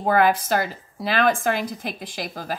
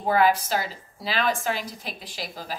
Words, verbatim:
where I've started, now it's starting to take the shape of a